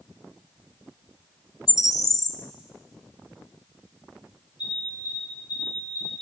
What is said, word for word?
(no speech)